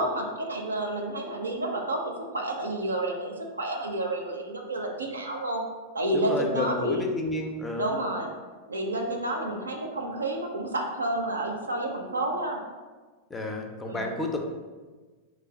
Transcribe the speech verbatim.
Mà cái bạn, ờ, mình thấy bạn đi rất là tốt cho sức khỏe, tại vì vừa rèn luyện sức khỏe mà vừa rèn luyện, giống như là, trí não luôn. Tại vì Đúng lên rồi, trên đó gần gũi thì với thiên nhiên, ờ. đúng rồi, thì lên trên đó thì mình thấy cái không khí nó cũng sạch hơn là ở so với thành phố đó. À, còn bạn Ừm. cuối tuần